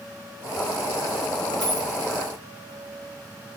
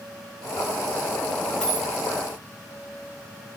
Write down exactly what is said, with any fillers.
(no speech)